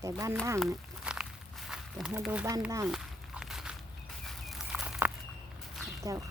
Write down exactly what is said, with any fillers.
แต่บ้านล่างเนี่ยจะให้ดูบ้านล่างเจ้า